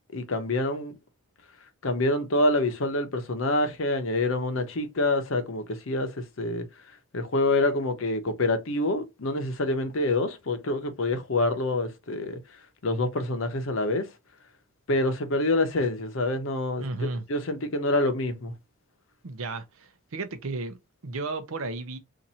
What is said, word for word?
y cambiaron, cambiaron toda la visual del personaje, añadieron una chica, o sea, como que hacías este. El juego era como que cooperativo, no necesariamente de dos, porque creo que podías jugarlo este, los dos personajes a la vez, pero se perdió la esencia, ¿sabes? No, yo, Ujú. yo sentí que no era lo mismo. Ya. Fíjate que yo por ahí vi